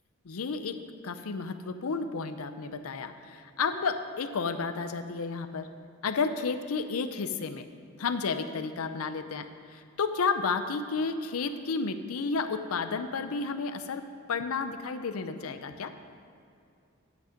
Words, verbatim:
ये एक काफ़ी महत्वपूर्ण पॉइंट आपने बताया। अब एक और बात आ जाती है यहाँ पर, अगर खेत के एक हिस्से में हम जैविक तरीका अपना लेते हैं, तो क्या बाकी के खेत की मिट्टी या उत्पादन पर भी हमें असर पड़ना दिखाई देने लग जाएगा क्या?